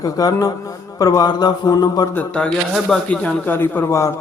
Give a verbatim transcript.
ਕਰਨ ਪਰਿਵਾਰ ਦਾ phone number ਦਿੱਤਾ ਗਿਆ ਹੈ। ਬਾਕੀ ਜਾਣਕਾਰੀ ਪਰਿਵਾਰ